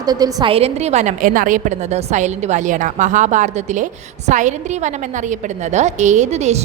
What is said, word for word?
ഭാരതത്തിൽ സൈരന്ധ്രി വനം എന്നറിയപ്പെടുന്നത് സൈലന്റ് വാലിയാണ്. മഹാഭാരതത്തിലെ സൈരന്ധ്രി വനം എന്നറിയപ്പെടുന്നത് ഏത് ദേശീയ